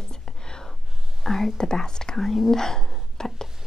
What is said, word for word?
are the best kind, but